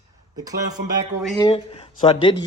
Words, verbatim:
the clown from back over here. So I did